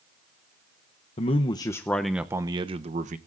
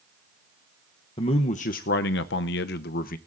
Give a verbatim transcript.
The moon was just riding up on the edge of the ravine.